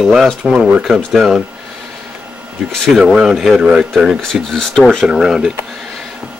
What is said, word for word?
The last one where it comes down, you can see the round head right there, and you can see the distortion around it.